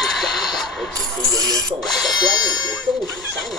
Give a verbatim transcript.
是家长和执勤人员送来的端午节粽子香囊。